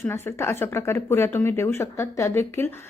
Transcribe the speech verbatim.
नसेल तर अशा प्रकारे पुऱ्या तुम्ही देऊ शकता, त्या देखील